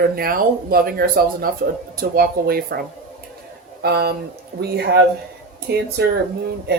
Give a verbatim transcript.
are now loving ourselves enough to, to walk away from. Um, we have Cancer, Moon, and